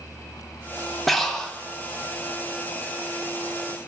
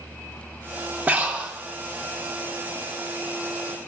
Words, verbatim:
(no speech)